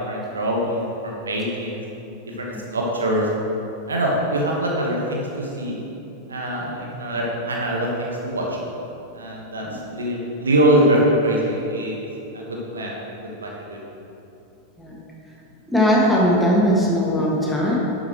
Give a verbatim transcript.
like Rome or paintings, different sculptures. I don't know. You have like a lot of things to see, uh, and a lot, and a lot of things to watch, and that's lit- literally very crazy. It's a good plan, a good plan to do. Yeah. No, I haven't done this in a long time.